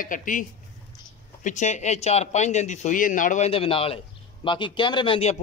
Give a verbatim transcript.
कट्टी पिछे ये चार पाँच दिन की सूई है नाड़ वाले नाल है बाकी कैमरे मैन दी